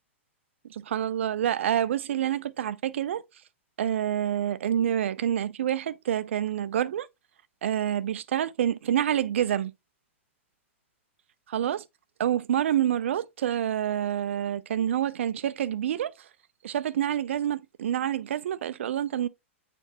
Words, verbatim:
سبحان الله. لأ بُصّي اللي أنا كنت عارفاه كده آآ إن كان في واحد كان جارنا آآ بيشتغل في في نَعَل الجِزم. خلاص، وفي مرّة من المرّات آآ كان هو كان شركة كبيرة شافت نَعْل الجزمة نَعْل الجزمة فقالت له: "الله أنت من"